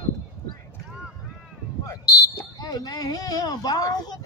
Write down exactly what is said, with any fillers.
Hey, man, he ain't on ball.